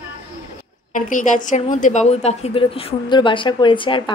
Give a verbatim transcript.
নারকেল গাছটার মধ্যে বাবুই পাখিগুলো কি সুন্দর বাসা করেছে। আর